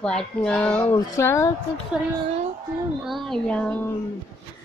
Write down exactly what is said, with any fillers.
Quạt ngầu cho cơn sóng ayam.